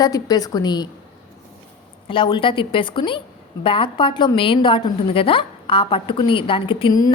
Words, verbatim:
ఉల్టా తిప్పేసుకుని ఇలా ఉల్టా తిప్పేసుకుని బ్యాక్ పార్ట్లో మెయిన్ డాట్ ఉంటుంది కదా, ఆ పట్టుకుని దానికి తిన్న